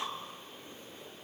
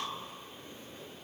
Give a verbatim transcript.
(no speech)